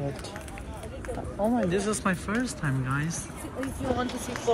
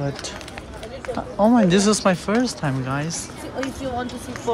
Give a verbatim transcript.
But, oh my, this is my first time, guys. If you want to see